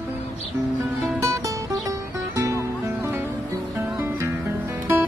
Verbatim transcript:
(no speech)